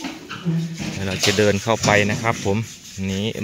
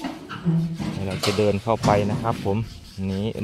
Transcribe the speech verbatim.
เดี๋ยวเราจะเดินเข้าไปนะครับผมนี้